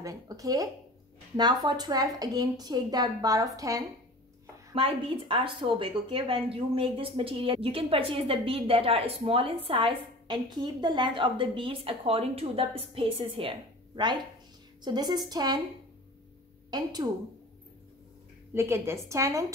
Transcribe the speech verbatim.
Okay, now for twelve, again take the bar of ten. My beads are so big. Okay, when you make this material, you can purchase the beads that are small in size and keep the length of the beads according to the spaces here, right? So this is ten and two. Look at this, ten and